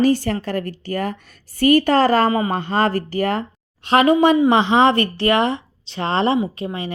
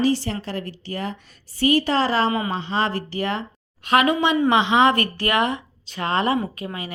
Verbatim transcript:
శంకర విద్య, సీతారామ మహావిద్య, హనుమన్ మహావిద్య చాలా ముఖ్యమైనవి.